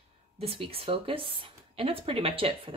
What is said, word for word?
this week's focus. And that's pretty much it for the